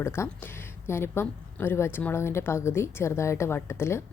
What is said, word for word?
കൊടുക്കാം. ഞാനിപ്പം ഒരു പച്ചമുളകിൻ്റെ പകുതി ചെറുതായിട്ട് വട്ടത്തിൽ